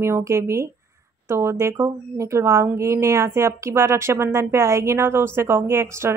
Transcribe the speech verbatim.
गर्मियों के भी। तो देखो निकलवाऊंगी नेहा से, अब की बार रक्षाबंधन पे आएगी ना तो उससे कहूँगी एक्स्ट्रा